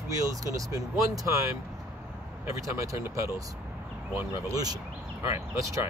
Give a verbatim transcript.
wheel is going to spin one time every time I turn the pedals. One revolution. All right, let's try it.